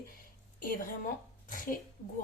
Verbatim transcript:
et vraiment très gourmand.